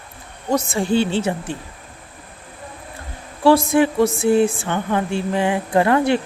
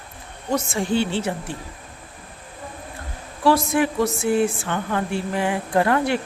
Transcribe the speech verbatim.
ਉਹ ਸਹੀ ਨਹੀਂ ਜਾਂਦੀ। ਕੋਸੇ ਕੋਸੇ ਸਾਹਾਂ ਦੀ ਮੈਂ ਕਰਾਂ ਜੇ